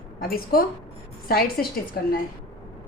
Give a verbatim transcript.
अब इसको साइड से स्टिच करना है।